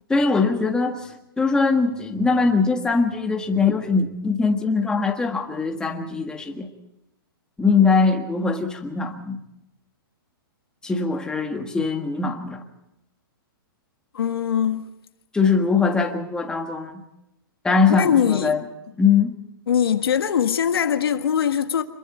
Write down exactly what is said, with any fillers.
所以我就觉得，就是说你这那么你这三分之一的时间又是你一天精神状态最好的这三分之一的时间，你应该如何去成长呢？其实我是有些迷茫的。嗯。就是如何在工作当中当然那像你说你的嗯。你觉得你现在的这个工作是做